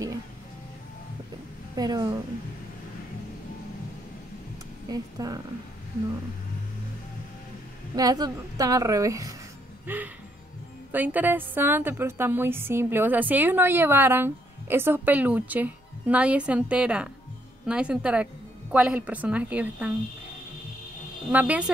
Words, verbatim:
Pero esta no. Mira, estos están al revés. Está interesante, pero está muy simple. O sea, si ellos no llevaran esos peluches, nadie se entera. Nadie se entera cuál es el personaje que ellos están. Más bien se